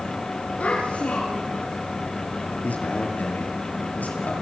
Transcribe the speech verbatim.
This is my own family. It's not